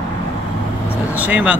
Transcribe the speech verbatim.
So it's a shame about